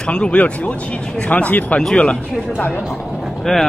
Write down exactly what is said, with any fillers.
常驻不就长期团聚了？确实大元宝。对啊。